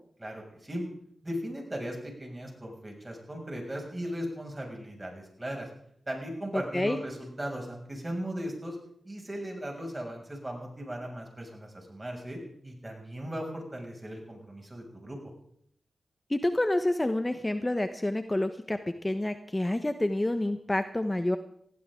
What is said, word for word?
Claro que sí. Define tareas pequeñas con fechas concretas y responsabilidades claras. También Ok. compartir los resultados, aunque sean modestos, y celebrar los avances va a motivar a más personas a sumarse y también va a fortalecer el compromiso de tu grupo. ¿Y tú conoces algún ejemplo de acción ecológica pequeña que haya tenido un impacto mayor?